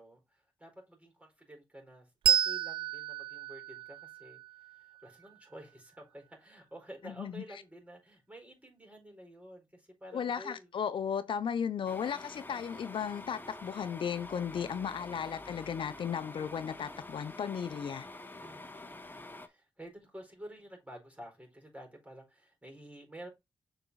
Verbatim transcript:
dapat maging confident ka na okey lang din na maging burden ka kasi wala silang choice o kaya okey na okey lang din na maiintindihan nila yun kasi parang Wala ka girl oo, tama yun 'no. Wala kasi tayong ibang tatakbuhan din kundi ang maalala talaga natin number one na tatakbuhan, pamilya. mm. Kaya dun ko siguro yun yung nagbago sa'kin kasi dati parang nahihi mer